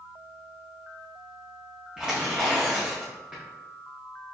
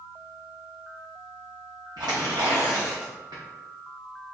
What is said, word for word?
(no speech)